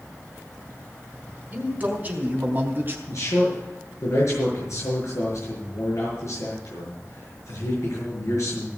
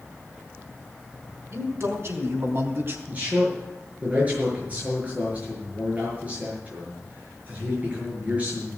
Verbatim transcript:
Indulging among the trees. Sure, the Red's work had so exhausted and worn out this actor that he had become a mere